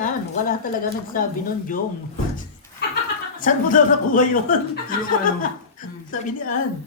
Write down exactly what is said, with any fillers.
Yan, wala talaga nagsabi nun, Jong. Saan mo daw nakuha yun? Yung ano? Sabi ni Ann.